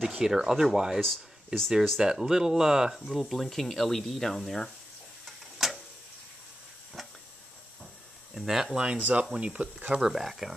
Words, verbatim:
indicator otherwise is there's that little uh, little blinking L E D down there, and that lines up when you put the cover back on.